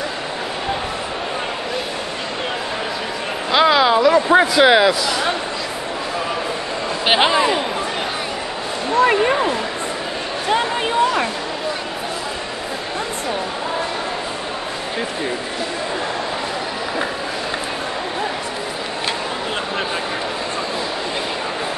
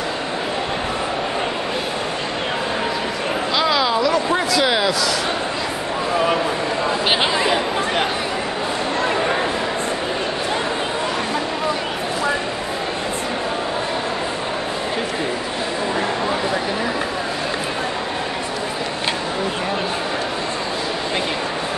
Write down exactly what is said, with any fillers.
Ah, little princess. Say hi. Who are you? Tell them who you are. She's cute.